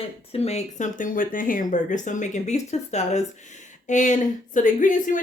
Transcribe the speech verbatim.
to make something with the hamburger. So I'm making beef tostadas. And so the ingredients you